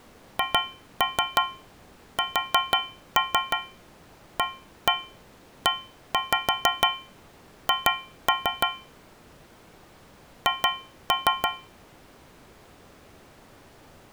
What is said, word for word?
(no speech)